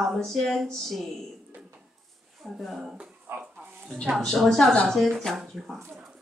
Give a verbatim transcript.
我们先请那个校我们校长先讲一句话。